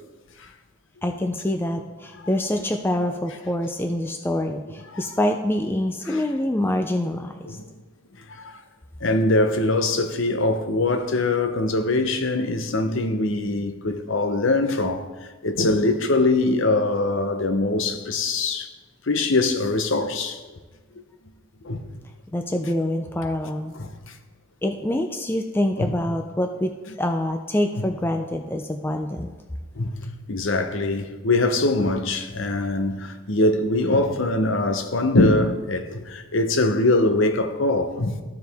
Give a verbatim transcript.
I can see that. There's such a powerful force in the story, despite being seemingly marginalized. And their philosophy of water conservation is something we could all learn from. It's a literally uh, their most pre- precious resource. That's a brilliant parallel. It makes you think about what we uh, take for granted as abundant. Exactly. We have so much, and yet we often uh, squander it. It's a real wake up call.